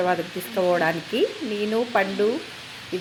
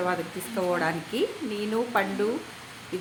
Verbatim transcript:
హైదరాబాద్కి తీసుకుపోవడానికి నేను పండు